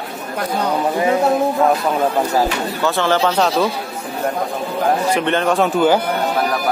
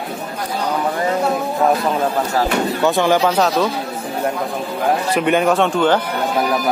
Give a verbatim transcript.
Nomornya nol delapan satu. nol delapan satu. sembilan nol dua. sembilan nol dua. delapan delapan.